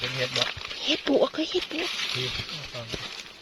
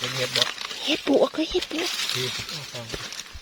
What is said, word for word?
เป็นเห็ดบ่เห็ดปวกก็เห็ดปวก